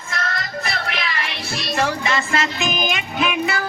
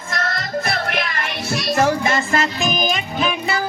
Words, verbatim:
चौदा साते अठ्ठ्याण्णव